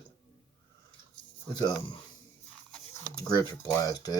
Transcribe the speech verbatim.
It's um grips are plastic.